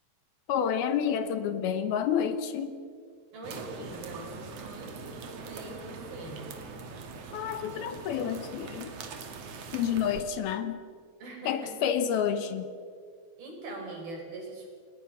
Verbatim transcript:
Oi, amiga, tudo bem? Boa noite. Oi, amiga, tudo bem? E aí, como é que foi? Ah, tô tranquila aqui. De noite, né? O que é que tu fez hoje? Então, amiga, deixa eu te